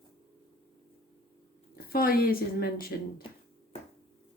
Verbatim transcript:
Four years is mentioned.